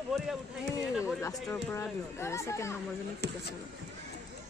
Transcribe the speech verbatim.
লাষ্টৰ পৰা second number জনী ঠিক আছে।